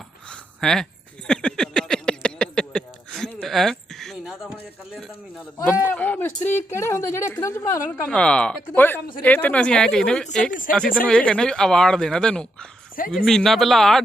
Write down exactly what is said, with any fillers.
है ਮਹੀਨਾ ਤਾਂ ਹੁਣ ਇਕੱਲੇ ਦਾ ਮਹੀਨਾ ਲੱਗੂ। ਓਏ ਉਹ ਮਿਸਤਰੀ ਕਿਹੜੇ ਹੁੰਦੇ ਜਿਹੜੇ ਇੱਕਦਮ ਬਣਾ ਲੈਣ ਕੰਮ ਇੱਕਦਮ ਕੰਮ ਸਿਰੇ। ਇਹ ਤੈਨੂੰ ਅਸੀਂ ਐ ਕਹਿੰਦੇ ਵੀ ਅਸੀਂ ਤੈਨੂੰ ਇਹ ਕਹਿੰਦੇ ਵੀ ਅਵਾਰਡ ਦੇਣਾ ਤੈਨੂੰ ਵੀ ਮਹੀਨਾ ਪਹਿਲਾਂ